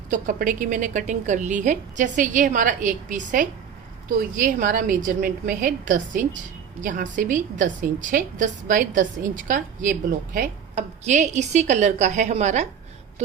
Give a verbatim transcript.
तो कपड़े की मैंने कटिंग कर ली है। जैसे ये हमारा एक पीस है तो ये हमारा मेजरमेंट में है दस इंच, यहाँ से भी दस इंच है, दस बाई दस इंच का ये ब्लॉक है। अब ये इसी कलर का है हमारा,